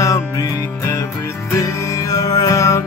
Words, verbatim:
around me, everything around